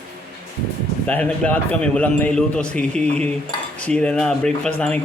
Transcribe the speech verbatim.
Dahil naglakad kami, walang nailuto si Sheila na breakfast namin.